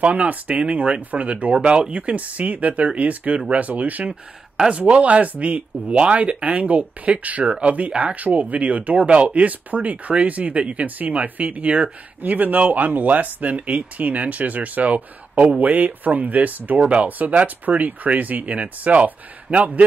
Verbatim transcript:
if I'm not standing right in front of the doorbell, you can see that there is good resolution, as well as the wide angle picture of the actual video doorbell is pretty crazy that you can see my feet here, even though I'm less than eighteen inches or so away from this doorbell. So that's pretty crazy in itself. Now, this